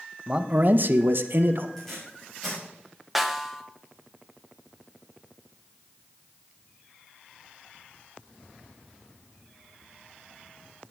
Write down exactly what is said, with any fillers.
Montmorency was in it all.